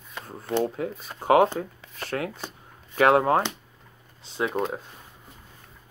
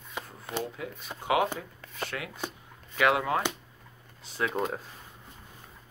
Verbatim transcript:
Vulpix, Coffin, Shinx, Galarmine, Sigilyph.